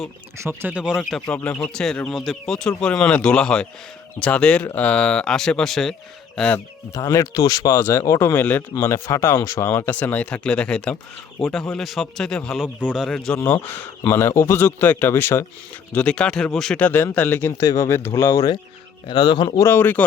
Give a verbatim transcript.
সবচাইতে বড় একটা প্রবলেম হচ্ছে এর মধ্যে প্রচুর পরিমাণে দোলা হয়। যাদের আশেপাশে ধানের তোষ পাওয়া যায় অটোমেলের মানে ফাটা অংশ, আমার কাছে নাই থাকলে দেখাইতাম, ওটা হলে সবচাইতে ভালো ব্রোডারের জন্য মানে উপযুক্ত একটা বিষয়। যদি কাঠের বসিটা দেন তাহলে কিন্তু এভাবে ধুলা উড়ে, এরা যখন উড়াউড়ি করে